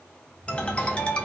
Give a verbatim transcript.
(no speech)